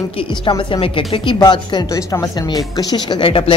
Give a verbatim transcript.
इनकी Insta machine में character की बात करें तो इंस्टा मसीन में ये कशिश का कैरेक्टर प्ले